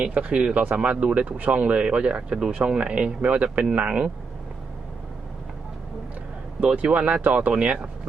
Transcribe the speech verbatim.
ก็คือเราสามารถดูได้ทุกช่องเลยว่าอยากจะดูช่องไหนไม่ว่าจะเป็นหนังโดยที่ว่าหน้าจอตัวนี้